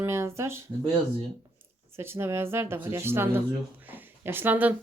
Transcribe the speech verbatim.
Beyazlar. Ne beyazı ya? Saçına beyazlar da var. Saçına yaşlandın. Yok. Yaşlandın.